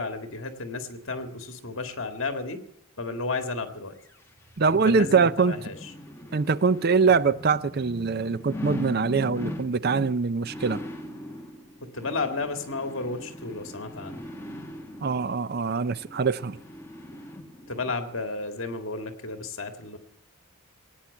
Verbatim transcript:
على فيديوهات الناس اللي بتعمل بثوث مباشره على اللعبه دي، فاللي هو عايز العب دلوقتي. ده بقول لي انت كنت انت كنت ايه اللعبه بتاعتك اللي كنت مدمن عليها واللي كنت بتعاني من المشكله؟ كنت بلعب لعبه اسمها اوفر واتش اتنين لو سمعت عنها. اه اه اه عارف عارفها. كنت بلعب زي ما بقول لك كده بالساعات اللي